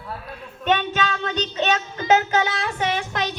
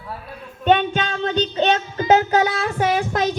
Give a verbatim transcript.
त्यांच्यामध्ये एक तर कला असायच पाहिजे